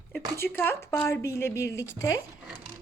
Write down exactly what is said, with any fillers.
Öpücük at Barbie ile birlikte.